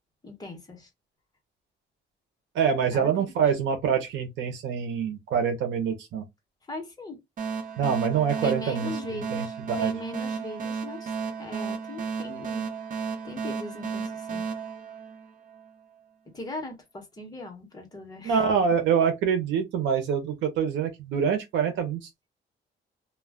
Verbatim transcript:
intensas. É, mas ela não faz uma prática intensa em quarenta minutos, não. Faz sim. Não, mas não é quarenta minutos de intensidade. Tem menos vezes, mas é, tem, tem, tem vezes intensas sim. Eu te garanto, posso te enviar um pra tu ver. Não, eu, eu acredito, mas eu, o que eu tô dizendo é que durante quarenta minutos